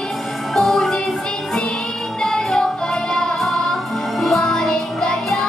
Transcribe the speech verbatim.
Будет светить далекая маленькая